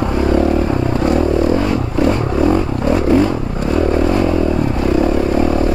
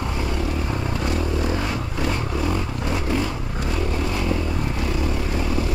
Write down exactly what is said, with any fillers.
(no speech)